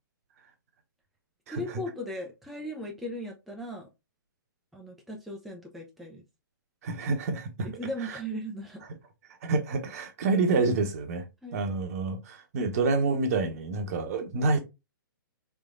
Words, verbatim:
テレポートで帰りも行けるんやったら、あの、北朝鮮とか行きたいです。いつでも帰れるなら。帰り大事ですよね。帰りあたい。の、ね、ドラえもんみたいになんか、ない